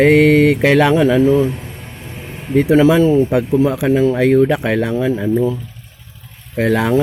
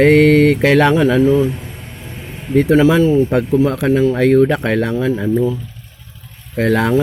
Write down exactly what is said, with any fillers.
Eh, kailangan ano, dito naman pag kumuha ka ng ayuda, kailangan ano, kailangan